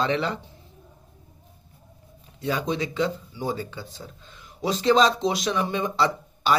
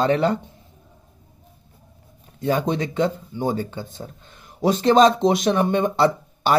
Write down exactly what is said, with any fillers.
बारह लाख, यहाँ कोई दिक्कत? नो दिक्कत सर। उसके बाद क्वेश्चन हमें